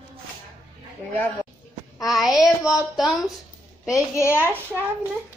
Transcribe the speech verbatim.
Eu já volto. Aê, voltamos. Peguei a chave, né?